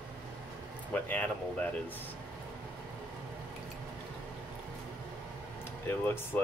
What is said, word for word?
what animal that is. It looks like